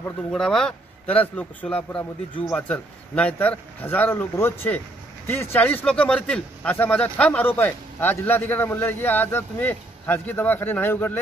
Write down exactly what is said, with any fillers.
उघडावा तरच लोक सोलापुरामध्ये जीव वाचल, नाहीतर हजारो लोक रोजचे तीस चाळीस लोक मरतील असा माझा ठाम आरोप आहे। आज जिल्हाधिकाऱ्यांना म्हणलं की आज जर तुम्ही खाजगी दवाखाने नाही उघडले